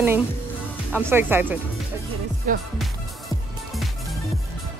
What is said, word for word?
I'm so excited. Okay, let's go.